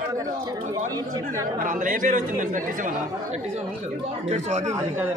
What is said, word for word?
అందులో ఏ పేరు వచ్చిందండి? Thirty seven thirty seven